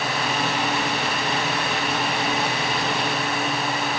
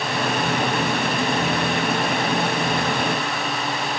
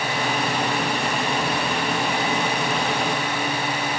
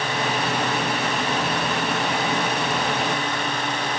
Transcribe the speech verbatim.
(no speech)